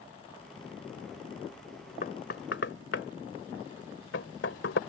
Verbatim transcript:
(no speech)